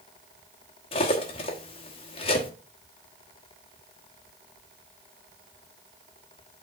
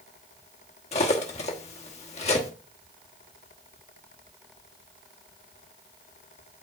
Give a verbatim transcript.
(no speech)